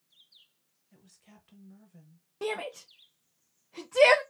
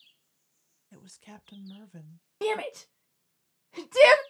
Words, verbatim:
It was Captain Mervyn. Damn it! Damn